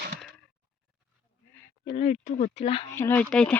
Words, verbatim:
ಎಲ್ಲ ಇಟ್ಟು ಗೊತ್ತಿಲ್ಲ, ಎಲ್ಲ ಇಟ್ಟೈತೆ.